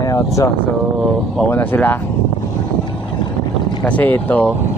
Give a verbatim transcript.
Otso, so mauna sila kasi ito